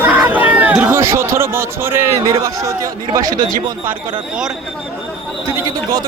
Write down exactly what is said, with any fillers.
দীর্ঘ সতেরো বছরের নির্বাসিত নির্বাসিত জীবন পার করার পর তিনি কিন্তু গত